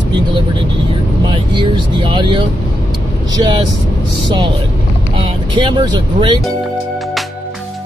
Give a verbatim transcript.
being delivered into your, my ears. The audio, just solid. Uh, the cameras are great.